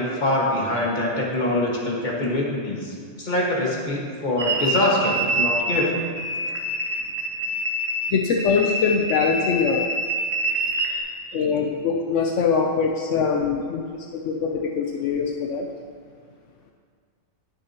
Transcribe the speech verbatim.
far behind their technological capabilities. It's like a recipe for disaster if not careful. It's a constant balancing act. The book must have offered some interesting hypothetical scenarios for that.